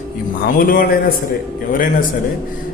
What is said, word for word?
ఈ మామూలు వాళ్ళైనా సరే ఎవరైనా సరే